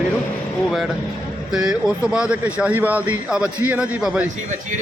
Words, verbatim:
ਇਹਨੂੰ ਉਹ ਵੈੜ ਤੇ ਉਸ ਤੋਂ ਬਾਅਦ ਇੱਕ ਸ਼ਾਹੀਵਾਲ ਦੀ ਆ ਵੱਛੀ ਹੈ ਨਾ ਜੀ ਬਾਬਾ ਜੀ।